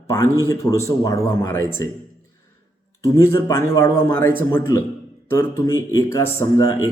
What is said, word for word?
पाणी हे थोडंसं वाढवा मारायचं आहे. तुम्ही जर पाणी वाढवा मारायचं म्हटलं तर तुम्ही एका समजा एक